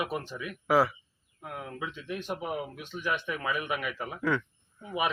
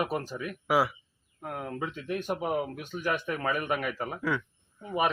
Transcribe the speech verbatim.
ಒಂದ್ಸರಿ ಬಿಡ್ತಿದ್ದೆ. ಈ ಸ್ವಲ್ಪ ಬಿಸಿಲು ಜಾಸ್ತಿ ಆಗಿ ಮಳೆ ಇಲ್ದಂಗ ಆಯ್ತಲ್ಲ, ವಾರ